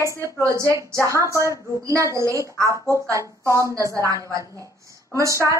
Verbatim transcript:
ऐसे प्रोजेक्ट जहां पर रूबीना द लेक आपको कंफर्म नजर आने वाली है। नमस्कार।